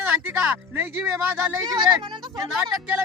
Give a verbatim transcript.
माहिती का लय जीव आहे माझा, लय जीव आहे. नाटक केलं